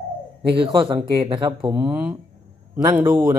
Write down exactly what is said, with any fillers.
นี่คือข้อสังเกตนะครับผมนั่งดูนะ